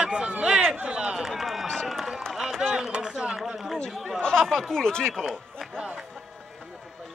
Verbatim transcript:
Ma vaffanculo, Cipro!